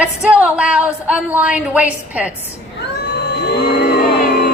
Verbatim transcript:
that still allows unlined waste pits.